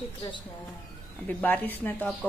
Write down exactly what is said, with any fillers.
श्री कृष्ण। अभी बारिश ने तो आपको